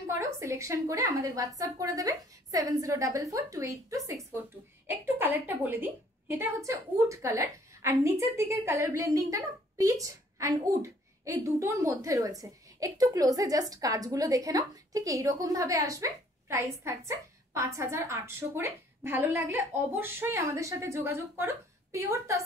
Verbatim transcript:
করো, সিলেকশন করে আমাদের হোয়াটসঅ্যাপ করে দেবে seven zero double four two eight two six four two. একটু কালারটা বলে দিই, এটা হচ্ছে উড কালার আর নিচের দিকের কালার ব্লেন্ডিংটা না পিচ অ্যান্ড উড এই দুটোর মধ্যে রয়েছে। একটু ক্লোজে জাস্ট কাজগুলো দেখে নাও, ঠিক এইরকম ভাবে আসবে। প্রাইস থাকছে পাঁচ হাজার আটশো করে। ভালো লাগলে অবশ্যই আমাদের সাথে যোগাযোগ করো। পিওর